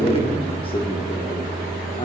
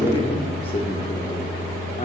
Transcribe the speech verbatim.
Seguro, seguro.